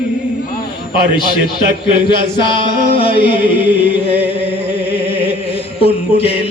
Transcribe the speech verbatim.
अर्श तक रज़ाई है उनके